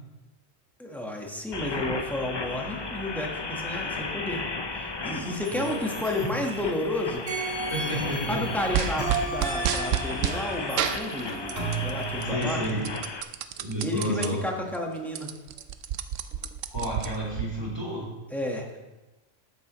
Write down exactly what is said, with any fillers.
Aí sim, mas o Wolfram morre e o Dex fica sem poder. E você quer outro spoiler mais doloroso? Sabe o carinha da da lá, o Bakugo? Ele que vai ficar com aquela menina. Qual? Aquela que flutua? É.